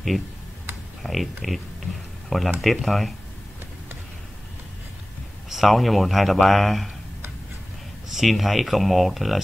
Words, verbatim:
ít ít ít rồi làm tiếp thôi. Sáu nhân một hai là ba, sin hai x cộng một là